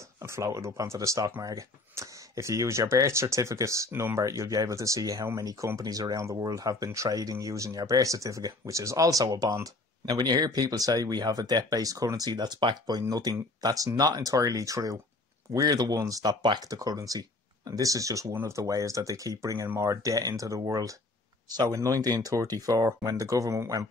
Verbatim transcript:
and floated up onto the stock market. If you use your birth certificate number, you'll be able to see how many companies around the world have been trading using your birth certificate, which is also a bond. Now, when you hear people say we have a debt-based currency that's backed by nothing, that's not entirely true. We're the ones that back the currency. And this is just one of the ways that they keep bringing more debt into the world. So in nineteen thirty-four, when the government went